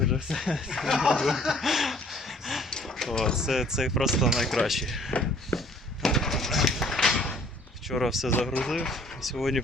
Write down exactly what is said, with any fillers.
О, це, це просто найкраще. Вчора все загрузив, сьогодні